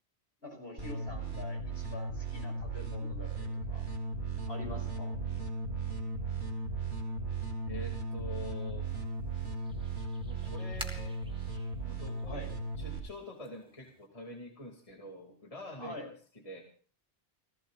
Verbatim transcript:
なんかこう、ヒロさんが一番好きな食べ物だったりとか、ありますか？えーっと、これ、はい、出張とかでも結構食べに行くんですけど、僕ラーメンが好きで、